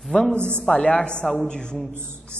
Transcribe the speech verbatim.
Vamos espalhar saúde juntos.